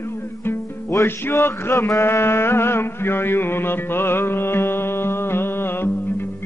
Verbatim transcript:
والشوق غمام في عيونه طاب.